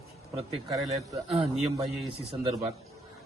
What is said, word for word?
प्रत्येक कार्यालयात नियमबाह्य एसी संदर्भात